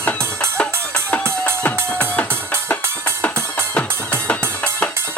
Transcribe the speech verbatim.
(no speech)